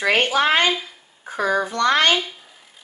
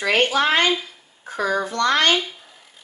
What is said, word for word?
straight line, curve line,